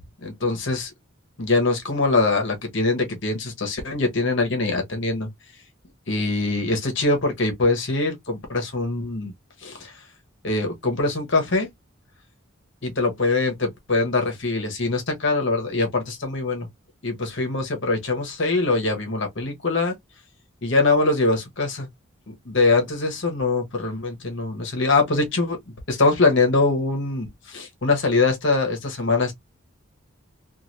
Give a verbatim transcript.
Entonces, ya no es como la, la que tienen de que tienen su estación, ya tienen alguien ahí atendiendo. Y, y está chido porque ahí puedes ir, compras un, eh, compras un café y te lo pueden, te pueden dar refil, y así no está caro, la verdad, y aparte está muy bueno. Y pues fuimos y aprovechamos ahí, luego ya vimos la película y ya nada más los llevé a su casa. De antes de eso, no, pues realmente no, no salí. Ah, pues de hecho, estamos planeando un, una salida esta, esta semana.